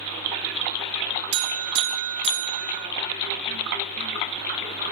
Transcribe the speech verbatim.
(no speech)